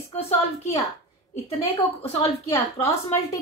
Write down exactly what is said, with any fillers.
इसको सॉल्व किया, इतने को सॉल्व किया, क्रॉस मल्टी